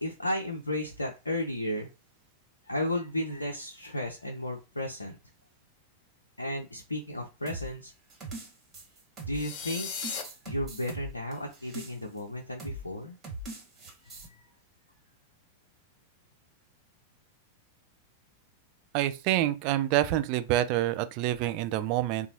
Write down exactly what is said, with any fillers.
If I embraced that earlier, I would be less stressed and more present. And speaking of presence, do you think you're better now at living in the moment than before? I think I'm definitely better at living in the moment